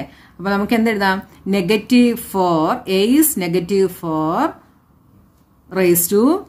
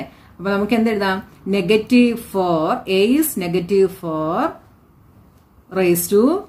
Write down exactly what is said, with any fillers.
അപ്പൊ നമുക്ക് എന്തെഴുതാം? Negative four, A is negative four raise to